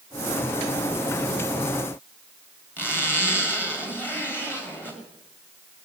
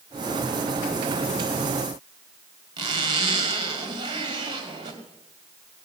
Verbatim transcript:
(no speech)